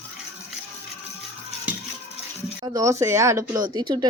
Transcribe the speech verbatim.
దోశ அடுப்பில் ஊற்றி சுட்டு